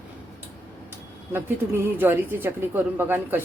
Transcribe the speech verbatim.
नक्की तुम्ही ही ज्वारीची चकली करून बघा आणि कशी